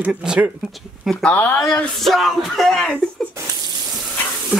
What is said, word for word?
I am so pissed!